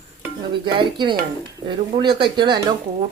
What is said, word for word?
വിചാരിക്കണേ ഞാൻ എരുമ്പുളിയൊക്കെ ഇട്ടുകൾ എല്ലാം കൂട്ടും.